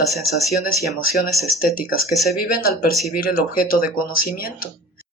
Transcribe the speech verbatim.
las sensaciones y emociones estéticas que se viven al percibir el objeto de conocimiento.